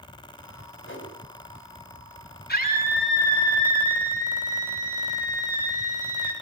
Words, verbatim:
(no speech)